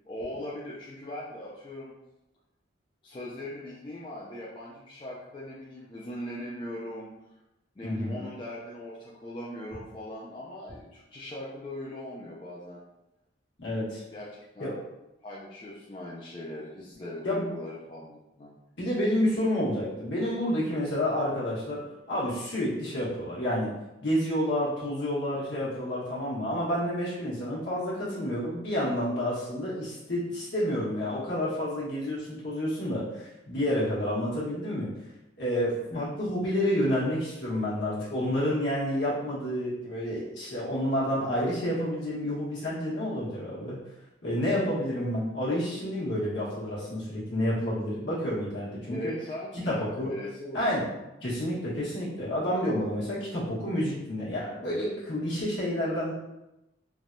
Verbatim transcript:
O olabilir çünkü ben de atıyorum sözlerini bildiğim halde yabancı bir şarkıda ne bileyim hüzünlenemiyorum, ne Hı hı. bileyim onun derdine ortak olamıyorum falan ama Türkçe şarkıda öyle olmuyor bazen. Evet. Gerçekten Ya, paylaşıyorsun aynı şeyleri, hisleri, ya duyguları falan. bir de benim bir sorum olacaktı. Benim buradaki mesela arkadaşlar abi sürekli şey yapıyorlar. Yani geziyorlar, tozuyorlar, şey yapıyorlar tamam mı? Ama ben de meşgul insanım. Fazla katılmıyorum. Bir yandan da aslında iste, istemiyorum yani. O kadar fazla geziyorsun, tozuyorsun da bir yere kadar anlatabildim mi? Ee, farklı hobilere yönelmek istiyorum ben de artık. Onların yani yapmadığı böyle işte onlardan ayrı şey yapabileceğim bir hobi sence ne olabilir abi? Ve ne yapabilirim ben? Arayış içindeyim böyle bir haftadır aslında sürekli ne yapılabilir? Bakıyorum internette çünkü Bireysel mi? kitap oku. Bireysel Aynen. olarak. Kesinlikle kesinlikle. Adam diyor bana mesela kitap oku, müzik dinle. Yani böyle klişe şeylerden